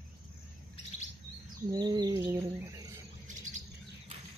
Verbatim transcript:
এই